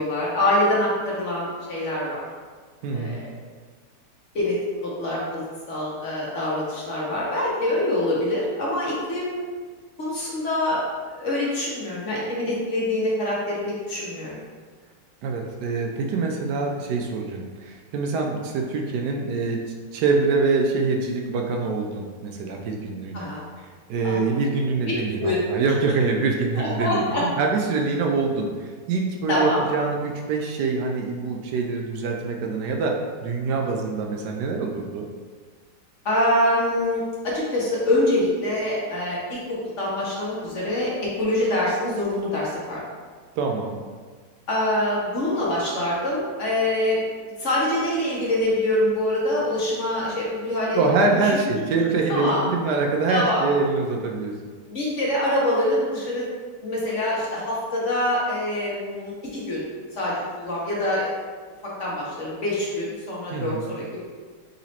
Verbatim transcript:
Aileden aktarılan şeyler var. Hı hı. Eee, dedikodular, kalıtsal, eee, davranışlar var. Belki öyle olabilir ama iklim konusunda öyle düşünmüyorum. Ben iklimin etkilediğini, karakterimi hiç düşünmüyorum. Evet, eee, peki mesela şeyi soracağım. Şimdi sen, işte, Türkiye'nin, eee, ç Çevre ve Şehircilik Bakanı oldun mesela bir günlüğüne. Ha ha. Eee, bir günlüğüne demeyeyim hatta. Yok, yok, hayır, bir günlüğüne demeyeyim. Ha, bir süreliğine oldun. İlk böyle Tamam. yapacağın üç beş şey, hani, bu şeyleri düzeltmek adına ya da dünya bazında mesela neler olurdu? Emm, açıkçası öncelikle, eee, ilkokuldan başlamak üzere ekoloji dersini zorunlu ders yapardım. Tamam. Aaa, bununla başlardım. Eee, sadece neyle ilgilenebiliyorum bu arada? Ulaşıma şey yapabiliyor hâle O her her şey, çevreyle, Tamam, iklimle alakalı her şeye tamam. elini uzatabilirsin. Bir kere arabaların dışarı mesela, işte, haftada, emm, iki gün sadece kullan ya da ufaktan başlarım beş gün, sonra Hı dört, hı. sonra